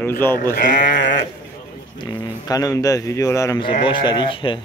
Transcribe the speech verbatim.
Uzoq bo'lsin. Qani unda videolarimizni boshladik.